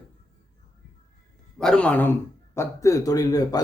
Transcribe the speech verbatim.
வருமானம் பத்து தொழில்